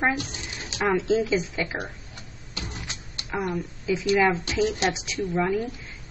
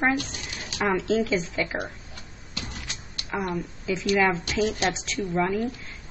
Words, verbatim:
Um, ink is thicker. Um, if you have paint that's too runny,